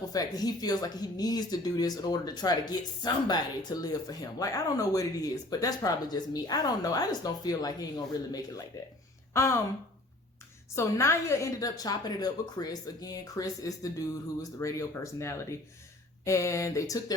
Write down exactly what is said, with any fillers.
fact that he feels like he needs to do this in order to try to get somebody to live for him. Like, I don't know what it is, but that's probably just me. I don't know. I just don't feel like he ain't gonna really make it like that. Um, so Naya ended up chopping it up with Chris. Again, Chris is the dude who is the radio personality. And they took their